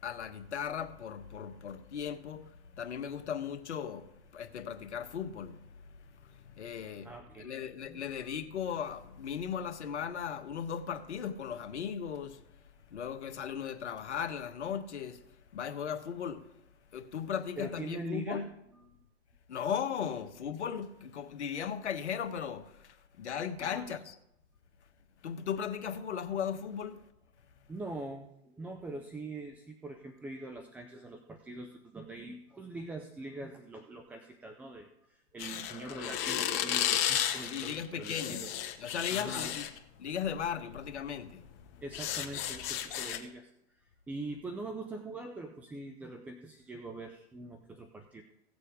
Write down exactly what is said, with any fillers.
a la guitarra por, por, por tiempo. También me gusta mucho este, practicar fútbol. Eh, Ah, ok. le, le- le dedico a- mínimo a la semana unos dos partidos con los amigos, luego que sale uno de trabajar en las noches, va y juega fútbol. Eh, ¿Tú practicas ¿Pero también tienen fútbol? liga? No, fútbol, co- diríamos callejero, pero ya en Ah, canchas. ¿Tú, tú practicas fútbol? ¿Has jugado fútbol? no, no, pero sí, sí, por ejemplo, he ido a las canchas, a los partidos donde hay, pues, ligas, ligas lo- localcitas, ¿no? De el señor de la tienda que tiene su equipo Ligas por el estilo. pequeñas, o sea, ligas, Ajá, ligas de barrio prácticamente. exactamente, ese tipo de ligas. Y pues no me gusta jugar, pero pues sí, de repente sí llego a ver uno que otro partido.